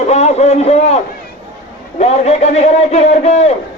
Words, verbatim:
गर्दी कमी करायची गर्दी